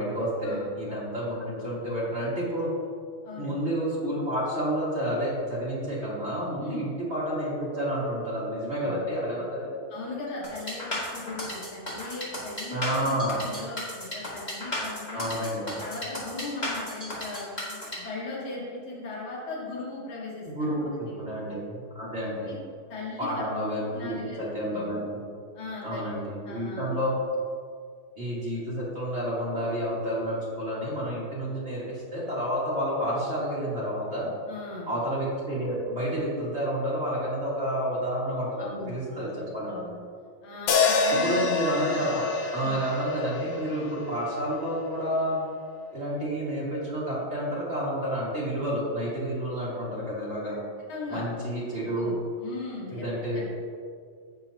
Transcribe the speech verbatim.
బయటకొస్తే ఇదంతా కొంచెం ఉంటే బెటర్. అంటే ఇప్పుడు అవునండి. ముందు స్కూల్ పాఠశాలలో చ అదే చదివించే కన్నా ముందు హ్మ్. ఇంటి పాఠాలు నేర్పించాలి అంటుంటారు. అది నిజమే కదండీ! ఎలాగైనది? అవును గదా! తల్లి ఇప్పుడు తండ్రి, తల్లి, తండ్రి ఆ! మధ్యలో ఉంటది తల్లి, తండ్రి అవునండి. తర్వాత గురువు మనం ఇంకా బడిలో చేర్పించిన తర్వాత గురువు ప్రవేశిస్తారు గురువు మనకి. చెప్పారా అండి. అదే అండి. కాబట్టి తల్లి పాఠంలో ఫస్ట్ గాని, పునాది జీవిత సత్యాల్లో వేస్తుంది. గాని. ఆ! తల్లి అవునండి. ఆ! జీవితంలో ఈ జీవిత సత్యంలో ఎలాగుండాలి? ఎవరితో ఎలా నడుచుకోవాలని మనం ఇంటి నుంచి నేర్పిస్తే తర్వాత వాళ్ళ పాఠశాలకెళ్ళిన తర్వాత ఆ! అవతల వ్యక్తి బయట వ్యక్తులతో ఎలా ఉండాలో వాళ్ళకనేది ఒక ఉదాహరణగా ఉంటదండి. అవును. తెలుస్తది అవును. చెప్పాలంటే. అవును. ఆహ్, ఆ ఇప్పుడు తల్లి మీరన్నారు కదా! ఆ! హ్మ్. ఇలా అన్నారు కదండీ! మీరు ఇప్పుడు పాఠశాలలో కూడా ఇలాంటియి నేర్పించడం కరెక్టే అంటారా? కాదంటారా? అంటే విలువలు, నైతిక విలువలు అంటుంటారు కదా! ఇలాగా ఖచ్చితంగా. మంచి, చెడు, హ్మ్. లేదంటే ఎందుకంటే